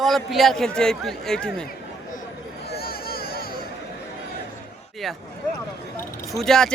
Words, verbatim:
ভালো প্লেয়ার খেলছে এই এই টিমে। সুজা আছে।